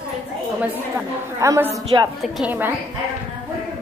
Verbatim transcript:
I almost, I almost dropped the camera.